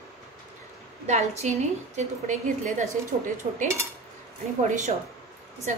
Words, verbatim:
दालचिनीचे तुकडे घेतलेत असे छोटे छोटे आणि बडीशोप